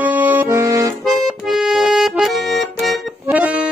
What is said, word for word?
(no speech)